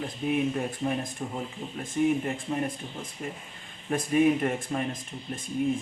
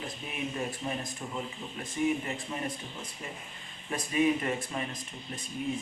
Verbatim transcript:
plus b into x minus two whole cube plus c into x minus two whole square plus d into x minus two plus e is